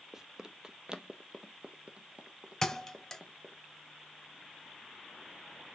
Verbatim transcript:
(no speech)